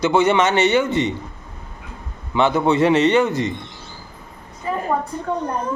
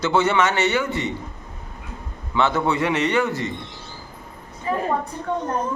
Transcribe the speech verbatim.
तो पैसा माँ नहीं जाऊँ माँ तो पैसा नहीं जाऊँ